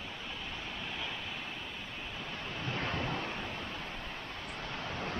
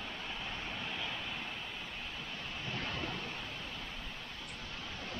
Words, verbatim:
(no speech)